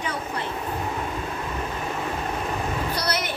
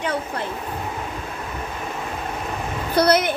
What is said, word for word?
oh five. So very